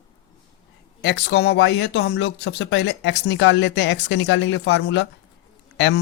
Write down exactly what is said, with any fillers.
X comma Y है तो हम लोग सबसे पहले एक्स निकाल लेते हैं। एक्स के निकालने के लिए फार्मूला